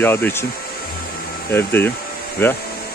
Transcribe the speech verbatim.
yağdığı için evdeyim ve